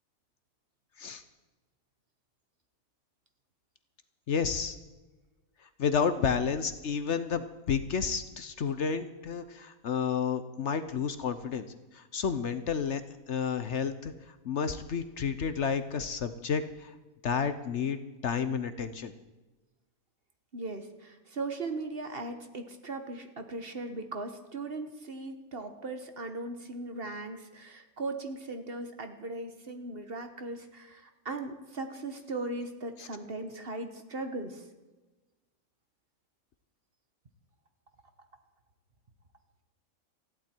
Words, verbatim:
Yes, without balance, even the biggest student uh, might lose confidence. So, mental le- uh, health must be treated like a subject that need time and attention. Yes, social media adds extra pres- uh, pressure because students see toppers announcing ranks, coaching centers advertising miracles, and success stories that sometimes hide struggles.